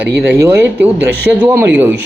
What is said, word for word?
કરી રહ્યો હોય તેવું દ્રશ્ય જોવા મળી રહ્યું છે।